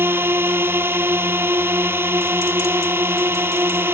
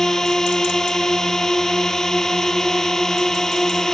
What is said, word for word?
(no speech)